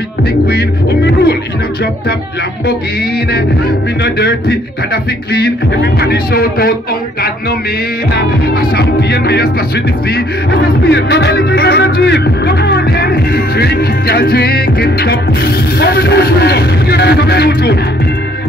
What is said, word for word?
the queen. Oh, me roll in a drop top Lamborghini. Me no dirty, Gaddafi clean. Everybody shout out, oh God no mean. A champagne, me a splash with the sea. It's a speed, no elephant on a dream. Come on then, drink it, y'all drink it up. Oh, me do shoot up, give me some YouTube.